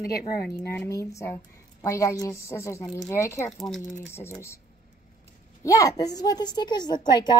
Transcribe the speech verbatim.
to get ruined, you know what I mean? So, why you gotta use scissors and be very careful when you use scissors. Yeah, this is what the stickers look like, guys.